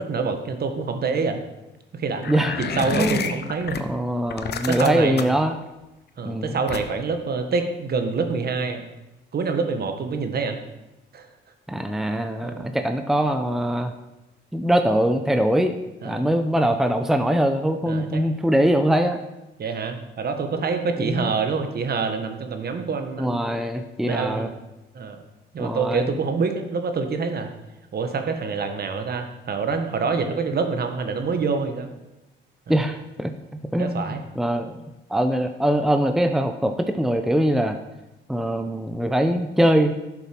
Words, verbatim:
nổi bật cho tôi cũng không để ý à. Có khi đặt yeah. chìm sâu quá không thấy nữa. Ờ, tới sau thấy gì đó. Ờ, ừ. Tới sau này khoảng lớp tới gần lớp mười hai, cuối năm lớp mười một tôi mới nhìn thấy anh. À, chắc anh nó có đối tượng theo đuổi, à. anh mới bắt đầu hoạt động sôi nổi hơn, không không, à, không để ý đâu thấy á. Vậy hả? Hồi đó tôi có thấy có chị Hờ đúng không? Chị Hờ là nằm trong tầm ngắm của anh. Đúng rồi, chị Hờ. À, nhưng mà tôi kiểu tôi cũng không biết, lúc đó tôi chỉ thấy là ủa sao cái thằng này lần nào ta? Hồi đó hồi đó giờ nó có trong lớp mình không hay là nó mới vô hay sao? Yeah. Nó phải. Mà ơn ơn ơn là cái học thuật cái tích người kiểu như là uh, người phải chơi